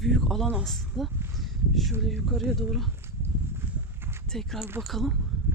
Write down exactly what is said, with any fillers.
büyük alan aslında. Şöyle yukarıya doğru tekrar bakalım.